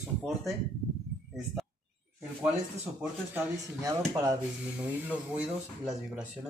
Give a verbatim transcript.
soporte está, el cual este soporte está diseñado para disminuir los ruidos y las vibraciones